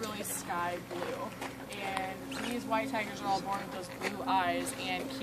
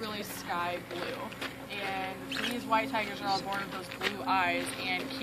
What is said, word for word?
really sky blue. And these white tigers are all born with those blue eyes, and